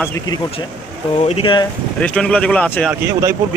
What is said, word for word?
মাছ বিক্রি করছে। তো এদিকে রেস্টুরেন্টগুলো যেগুলো আছে আর কি উদয়পুর